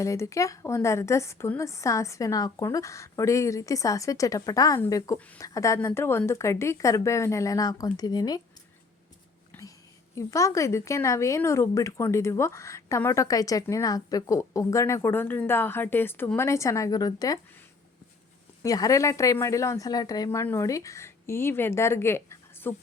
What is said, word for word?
ಇದಕ್ಕೆ ಒಂದು ಅರ್ಧ ಸ್ಪೂನು ಸಾಸಿವೆನ ಹಾಕ್ಕೊಂಡು ನೋಡಿ, ಈ ರೀತಿ ಸಾಸಿವೆ ಚಟಪಟ ಅನ್ನಬೇಕು. ಅದಾದ ನಂತರ ಒಂದು ಕಡ್ಡಿ ಕರಿಬೇವಿನ ಎಲೆನ ಹಾಕ್ಕೊತಿದ್ದೀನಿ. ಇವಾಗ ಇದಕ್ಕೆ ನಾವೇನು ರುಬ್ಬಿಟ್ಕೊಂಡಿದ್ದೀವೋ ಟೊಮೊಟೊ ಕಾಯಿ ಚಟ್ನಿನ ಹಾಕಬೇಕು. ಒಗ್ಗರಣೆ ಕೊಡೋದ್ರಿಂದ ಆ ಟೇಸ್ಟ್ ತುಂಬಾ ಚೆನ್ನಾಗಿರುತ್ತೆ. ಯಾರೆಲ್ಲ ಟ್ರೈ ಮಾಡಿಲ್ಲ ಒಂದ್ಸಲ ಟ್ರೈ ಮಾಡಿ ನೋಡಿ. ಈ ವೆದರ್ಗೆ ಸೂಪ್